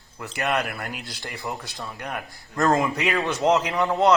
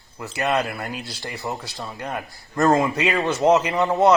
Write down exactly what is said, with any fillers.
with God, and I need to stay focused on God. Remember when Peter was walking on the water,